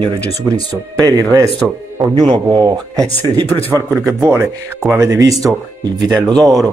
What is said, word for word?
Signore Gesù Cristo. Per il resto ognuno può essere libero di fare quello che vuole, come avete visto il vitello d'oro,